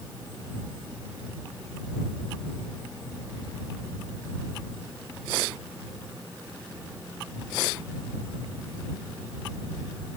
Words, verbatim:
(no speech)